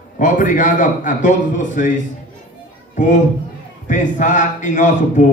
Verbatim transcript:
Obrigado a, a todos vocês por pensar em nosso povo.